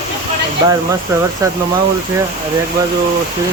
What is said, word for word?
બહાર મસ્ત વરસાદનો માહોલ છે. અને એક બાજુ